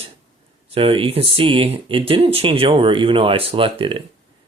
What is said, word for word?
So you can see it didn't change over even though I selected it.